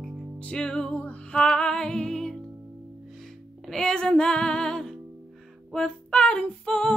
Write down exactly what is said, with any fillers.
to hide. And isn't that worth fighting for?